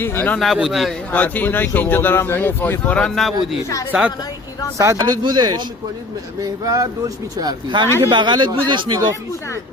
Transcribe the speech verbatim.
اینا نبودی قاطی اینایی که اینجا دارن مفت میخورن نبودی صد صد بودش محور دوش میچرخید همین که بغلت بودش میگفت